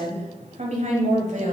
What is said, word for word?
From behind more veils.